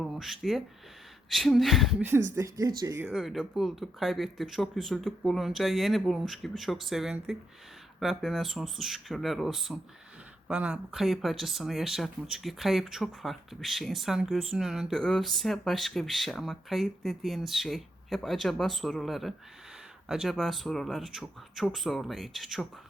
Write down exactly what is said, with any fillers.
olmuş diye. Şimdi biz de geceyi öyle bulduk, kaybettik, çok üzüldük, bulunca yeni bulmuş gibi çok sevindik. Rabbime sonsuz şükürler olsun. Bana bu kayıp acısını yaşatma. Çünkü kayıp çok farklı bir şey. İnsan gözünün önünde ölse başka bir şey, ama kayıp dediğiniz şey hep acaba soruları. Acaba soruları çok çok zorlayıcı, çok.